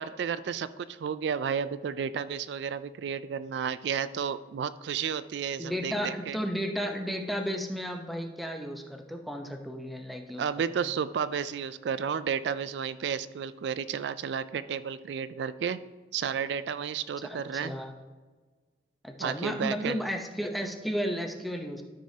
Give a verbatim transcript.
करते करते सब कुछ हो गया भाई, अभी तो डेटाबेस वगैरह भी क्रिएट करना आ गया है, तो बहुत खुशी होती है ये सब डेटा, देख देख के। तो डेटा डेटाबेस में आप भाई क्या यूज करते हो, कौन सा टूल है लाइक यूज अभी तो करते सुपाबेस यूज कर रहा हूँ, डेटाबेस वहीं पे एसक्यूएल क्वेरी चला चला के टेबल क्रिएट करके सारा डेटा वहीं हो? स्टोर अच्छा कर रहे हैं। अच्छा अच्छा, बाकी म- मतलब backend SQ SQL SQL use